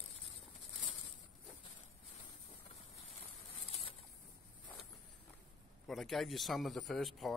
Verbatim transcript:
But I gave you some of the first pipe.